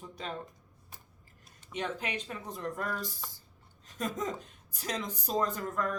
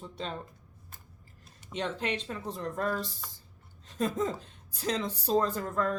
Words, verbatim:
Flipped out. You have the Page of Pentacles in reverse. Ten of Swords in reverse.